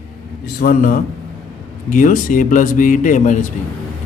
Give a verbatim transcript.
This one uh, gives a plus b into a minus b.